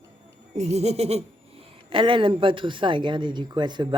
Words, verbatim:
Elle, elle aime pas trop ça, regardez, du coup, elle se bat.